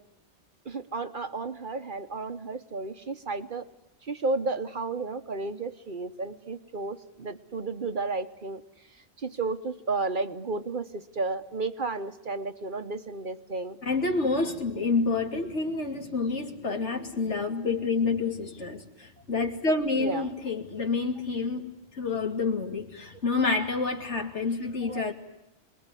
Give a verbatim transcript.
on uh, on her hand or on her story, she cited the she showed the how you know courageous she is, and she chose the, to do do the right thing. She chose to uh, like go to her sister, make her understand that you know this and this thing. And the most important thing in this movie is perhaps love between the two sisters. That's the Yeah. main thing, the main theme throughout the movie. No matter what happens with each other,